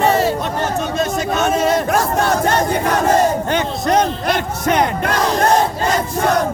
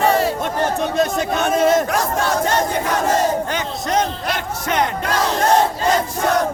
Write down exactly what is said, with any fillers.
Auto চলবে সেখানে, রাস্তা আছে যেখানে, অ্যাকশন অ্যাকশন ডাইরেক্ট অ্যাকশন।